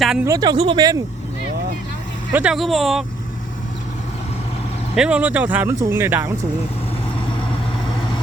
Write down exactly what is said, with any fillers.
จันรถเจ้าคือบ่เป็นรถเจ้าคือบ่ออกเห็นว่ารถเจ้าฐานมันสูงเนี่ยด่างมันสูง